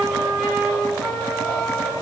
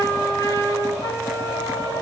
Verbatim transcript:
(no speech)